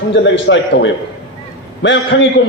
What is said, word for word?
ꯊꯝꯖꯤꯜꯂꯒ strike ꯇꯧꯋꯦꯕ ꯃꯌꯥꯝ ꯈꯪꯉꯤꯀꯣ